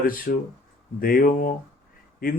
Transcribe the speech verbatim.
മരിച്ചു. ദൈവമോ